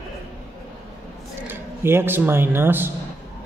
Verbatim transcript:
x minus